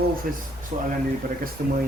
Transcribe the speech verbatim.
office soalan daripada customer